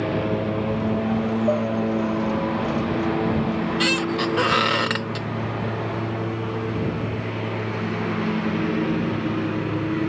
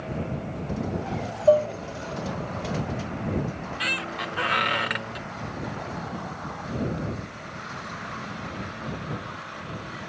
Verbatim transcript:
(no speech)